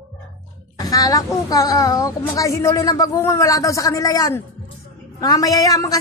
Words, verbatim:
Akala ko, uh, kung makasinuli ng bagungon, wala daw sa kanila yan. Mga mayayaman kasi.